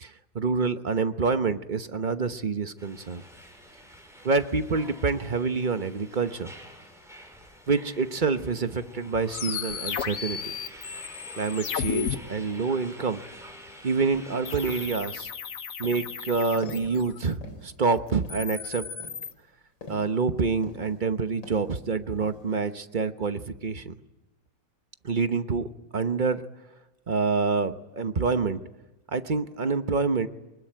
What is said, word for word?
Rural unemployment is another serious concern, where people depend heavily on agriculture, which itself is affected by seasonal uncertainty, climate change, and low income, even in urban areas, make uh, the youth stop and accept uh, low paying and temporary jobs that do not match their qualification, leading to under uh, employment. I think unemployment